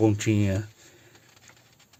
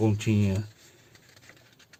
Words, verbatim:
Bom dia.